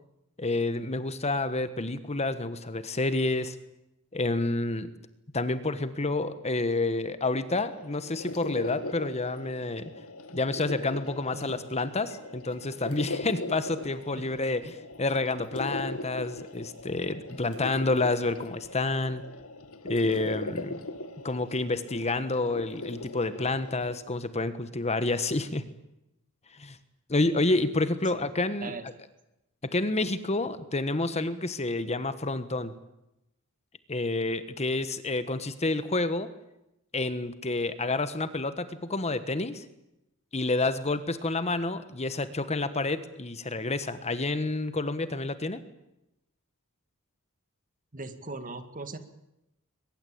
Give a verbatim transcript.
Eh, me gusta ver películas, me gusta ver series. Em, También, por ejemplo, eh, ahorita, no sé si por la edad, pero ya me, ya me estoy acercando un poco más a las plantas. Entonces también paso tiempo libre eh, regando plantas, este, plantándolas, ver cómo están. em, Como que investigando el, el tipo de plantas, cómo se pueden cultivar y así. Oye, oye, y por ejemplo, acá en, Eh, acá en México tenemos algo que se llama frontón, eh, que es, eh, consiste el juego en que agarras una pelota tipo como de tenis y le das golpes con la mano y esa choca en la pared y se regresa. ¿Allá en Colombia también la tiene? Desconozco, o sea,